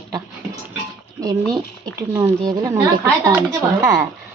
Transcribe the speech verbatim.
এমনি একটু নুন দিয়ে দিলে নুনটা একটু কম ছিল, হ্যাঁ